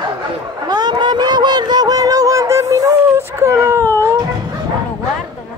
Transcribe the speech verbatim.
Mamma mia, guarda quello quanto è minuscolo! Lo guardo, ma